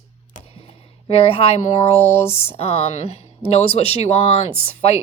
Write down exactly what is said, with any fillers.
very high morals, um, knows what she wants, fight